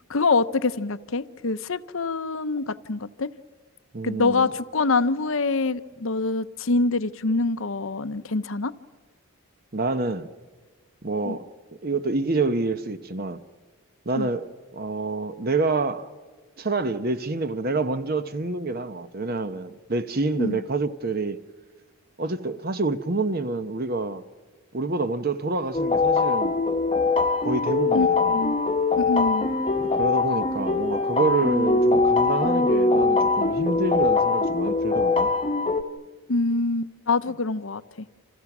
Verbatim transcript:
그거 어떻게 생각해? 그 슬픔 같은 것들? 그 너가 음, 죽고 난 후에 너 지인들이 죽는 거는 괜찮아? 나는 응, 뭐 이것도 이기적일 수 있지만 응. 나는 어 내가 차라리 내 지인들보다 내가 먼저 죽는 게 나은 것 같아. 왜냐하면 내 지인들, 내 응. 가족들이 어쨌든 사실 우리 부모님은 우리가 우리보다 먼저 돌아가신 게 사실은 거의 응, 대부분이잖아. 응, 응. 근데 그러다 보니까 뭔가 그거를 좀 감당하는 게 나는 조금 힘들다는 생각이 좀 많이 들더라고. 음, 나도 그런 거 같아.